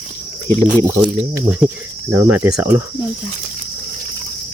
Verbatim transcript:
เห็ดริมๆเขาอีกแล้วเหมือนเรามาแต่เสาเนาะ